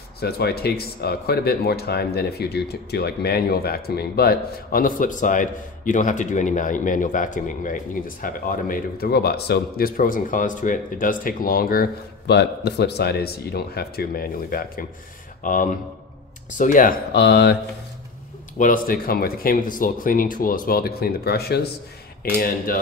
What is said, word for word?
So that's why it takes uh, quite a bit more time than if you do, do like manual vacuuming. But on the flip side, you don't have to do any man manual vacuuming, right? You can just have it automated with the robot. So there's pros and cons to it. It does take longer, but the flip side is you don't have to manually vacuum. Um, so yeah, uh, what else did it come with? It came with this little cleaning tool as well to clean the brushes. And uh,